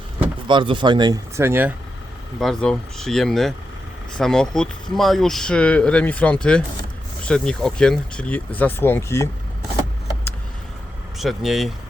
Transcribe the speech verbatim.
w bardzo fajnej cenie. Bardzo przyjemny samochód. Ma już remifronty przednich okien, czyli zasłonki przedniej